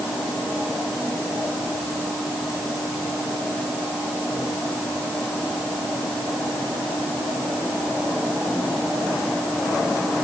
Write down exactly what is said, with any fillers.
(no speech)